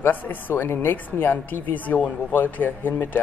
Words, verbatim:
Was ist so in den nächsten Jahren die Vision? Wo wollt ihr hin mit der